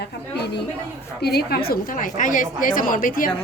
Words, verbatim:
นะครับปีนี้ปีนี้ความสูงเท่าไหร่อ่ะยายยายสมรไปเทียบ